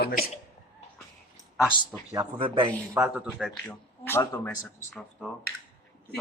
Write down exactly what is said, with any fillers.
Άστο πια, αφού δεν μπαίνει, βάλτε το τέτοιο. Βάλτε το μέσα στο αυτό.